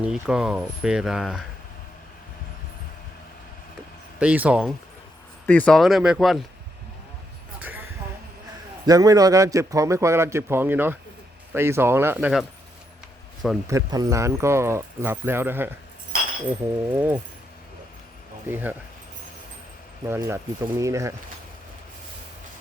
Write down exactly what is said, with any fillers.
นี้ก็เวลาตีสองตีสองเนี่ยแม่ควันยังไม่นอนกำลังเก็บของแม่ควันกำลังเก็บของอยู่เนาะตีสองแล้วนะครับส่วนเพชรพันล้านก็หลับแล้วนะฮะโอ้โหนี่ฮะนอนหลับอยู่ตรงนี้นะฮะ